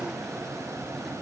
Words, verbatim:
(no speech)